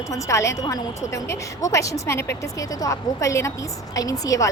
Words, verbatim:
डाले हैं तो वहाँ नोट्स होते हैं उनके, वो क्वेश्चंस मैंने प्रैक्टिस किए थे, तो आप वो कर लेना प्लीज़, आई मीन सी ए वाला।